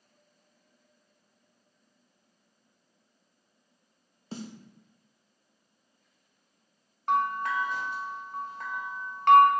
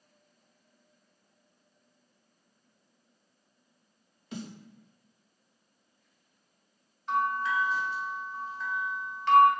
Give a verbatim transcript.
(no speech)